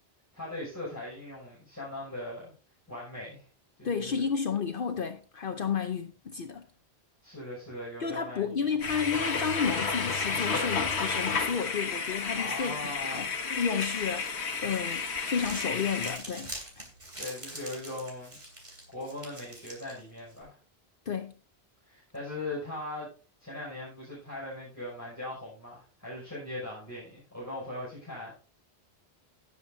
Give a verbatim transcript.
它对色彩运用相当的完美，就对，是英是雄里头，对，还有张曼玉，我记得。是的，是的，有就是他不，因张曼玉。为他因为张艺谋自己是做摄影出身嘛，所以我对我觉得他对色彩哦，运用是嗯非常熟练的。对对，就是有一种国风的美学在里面吧。对，但是他前两年不是拍了那个《满江红》嘛，还是春节档电影，我跟我朋友去看，